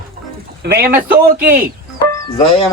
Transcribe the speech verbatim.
Vem, Masuki! Vem,